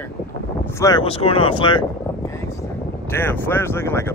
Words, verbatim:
Flair, what's going on, Flair? Gangster. Damn, Flair's looking like a